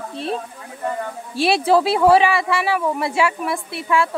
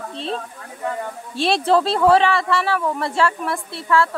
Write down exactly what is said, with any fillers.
कि ये जो भी हो रहा था ना वो मजाक मस्ती था। तो